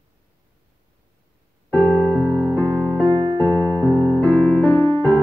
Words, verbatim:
(no speech)